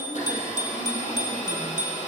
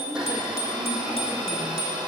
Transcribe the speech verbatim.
(no speech)